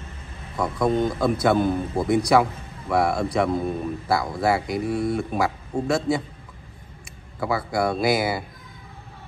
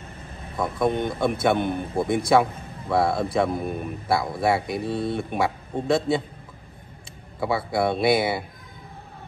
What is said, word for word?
khoảng không âm trầm của bên trong và âm trầm tạo ra cái lực mặt úp đất nhé. Các bác uh, nghe